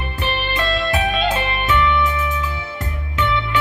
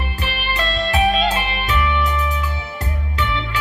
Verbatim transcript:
(no speech)